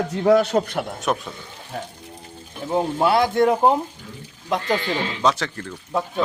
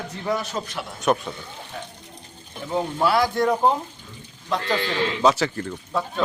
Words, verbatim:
জিভা সব সাদা সব সাদা হ্যাঁ এবং মা যেরকম বাচ্চা সেরকম বাচ্চা কিরকম বাচ্চা